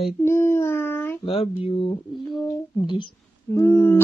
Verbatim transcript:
Love you.